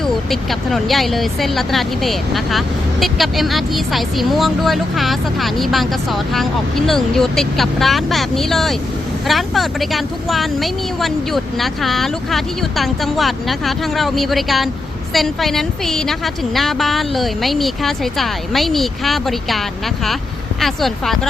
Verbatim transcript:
อยู่ติดกับถนนใหญ่เลยเส้นรัตนาธิเบศรนะคะติดกับ เอ็ม อาร์ ที สายสีม่วงด้วยลูกค้าสถานีบางกระสอทางออกที่หนึ่งอยู่ติดกับร้านแบบนี้เลยร้านเปิดบริการทุกวันไม่มีวันหยุดนะคะลูกค้าที่อยู่ต่างจังหวัดนะคะทางเรามีบริการเซ็นไฟแนนซ์ฟรีนะคะถึงหน้าบ้านเลยไม่มีค่าใช้จ่ายไม่มีค่าบริการนะคะอ่ะส่วนฝากระ